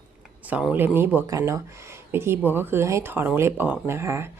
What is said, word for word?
สองวงเล็บนี้บวกกันเนาะวิธีบวกก็คือให้ถอดวงเล็บออกนะคะ